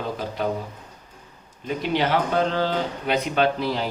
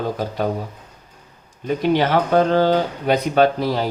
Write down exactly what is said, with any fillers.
करता हुआ, लेकिन यहाँ पर वैसी बात नहीं आई।